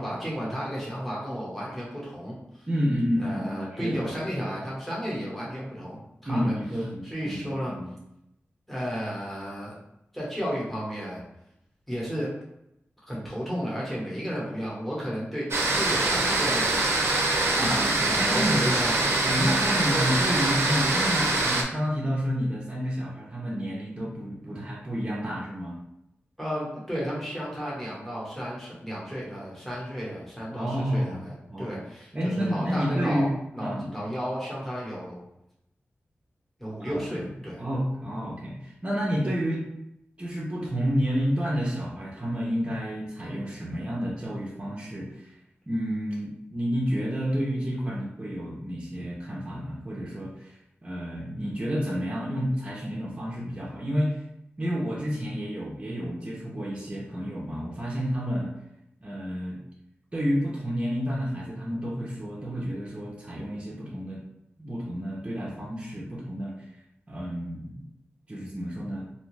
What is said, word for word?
法，尽管他这个想法跟我完全不同，嗯嗯，呃，并且有三个小孩，他们三个也完全不同，他们，嗯、所以说呢，呃，在教育方面也是很头痛的，而且每一个人不一样，我可能对这个啊，你刚刚提到说你的三个小孩，他们年龄都不不太不一样大，是吗？呃，对他们相差两到三岁，两岁的、三岁的、三到四岁的，哦对，哦，哎，就是老那那大跟老你对于老嗯。老幺相差有有五六啊，岁，对。哦哦，OK，那那你对于就是不同年龄段的小孩，他们应该采用什么样的教育方式？嗯，你你觉得对于这块儿你会有哪些看法呢？或者说，呃，你觉得怎么样用采取哪种方式比较好？因为因为我之前也有也有接触过一些朋友嘛，我发现他们，呃，对于不同年龄段的孩子，他们都会说，都会觉得说，采用一些不同的不同的对待方式，不同的，嗯，就是怎么说呢？